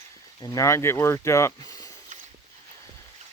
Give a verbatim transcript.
and not get worked up